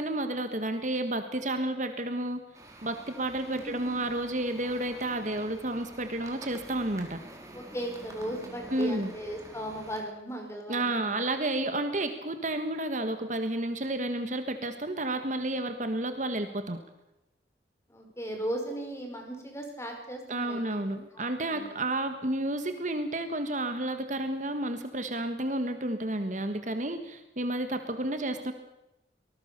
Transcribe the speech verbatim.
అని మొదలవుతది. అంటే ఏ భక్తి ఛానెల్ పెట్టడము, భక్తి పాటలు పెట్టడము, ఆ రోజు ఏ దేవుడైతే ఆ దేవుడు సాంగ్స్ పెట్టడమో చేస్తామనమాట. ఓకే. ఇంక రోజు బట్టి హ్మ్. అంటే సోమవారం, ఆ! మంగళవారం అలాగే అంటే ఎక్కువ టైం గూడా గాదు. ఒక పదిహేను నిమిషాలు, ఇరవై నిమిషాలు పెట్టేస్తాం. తర్వాత మళ్ళీ ఎవరి పనుల్లోకి వాళ్ళెళ్ళిపోతాం. ఓకే. రోజుని మంచిగా స్టార్ట్ చేస్తున్నారైతే. అవునవును. అంటే ఆక్ హ్మ్. ఆ మ్యూజిక్ వింటే కొంచెం ఆహ్లాదకరంగా, మనసు ప్రశాంతంగా ఉన్నట్టు ఉంటదండి. అందుకని మేమది తప్పకుండా చేస్తాం.